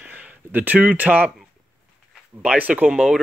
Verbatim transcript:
The two top bicycle motors